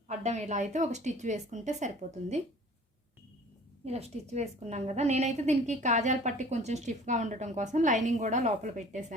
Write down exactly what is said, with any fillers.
అడ్డం ఇలా అయితే ఒక స్టిచ్ వేసుకుంటే సరిపోతుంది. ఇలా స్టిచ్ వేసుకున్నాం కదా. నేనైతే దీనికి కాజాల పట్టి కొంచెం స్టిఫ్గా ఉండటం కోసం లైనింగ్ కూడా లోపల పెట్టేశాను.